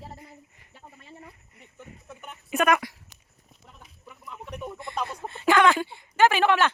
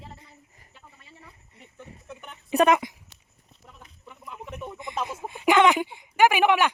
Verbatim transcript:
Isa ta. Kaman. Dai prino ko amla.